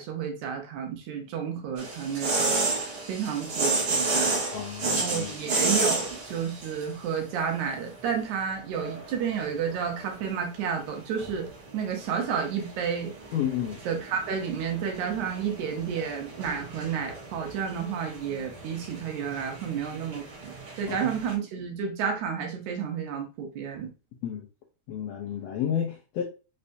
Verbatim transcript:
是会加糖去中和它那个非常苦口感。然后也有就是喝加奶的，但它有这边有一个叫咖啡 macchiato， 就是那个小小一杯的咖啡里面再加上一点点奶和奶泡，这样的话也比起它原来会没有那么苦。再加上他们其实就加糖还是非常非常普遍的。嗯，明白明白，因为在